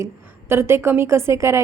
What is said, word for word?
तर ते कमी कसे करायचे